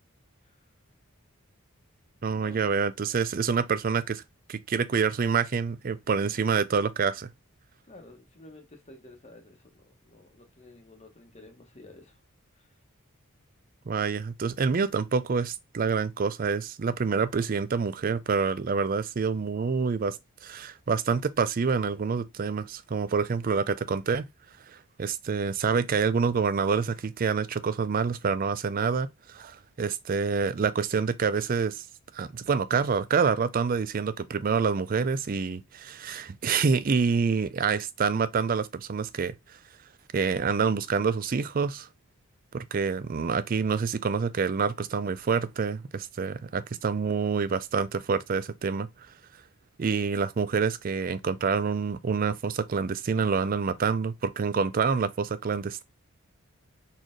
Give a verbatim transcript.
No, ya veo. Entonces es una persona que, s- que quiere cuidar su imagen eh, por encima de todo lo que hace. Claro, simplemente está interesada en eso, no, no, no tiene ningún otro interés más allá de eso. Vaya, entonces el mío tampoco es la gran cosa, es la primera presidenta mujer, pero la verdad ha sido muy bas- bastante pasiva en algunos temas, como por ejemplo la que te conté. Este, sabe que hay algunos gobernadores aquí que han hecho cosas malas, pero no hace nada. Este, la cuestión de que a veces, ah, bueno, cada, cada rato anda diciendo que primero las mujeres y, y, y, ah, están matando a las personas que, que andan buscando a sus hijos. Porque mm, aquí no sé si conoce que el narco está muy fuerte, este, aquí está muy bastante fuerte ese tema. Y las mujeres que encontraron un- una fosa clandestina lo andan matando porque encontraron la fosa clandestina.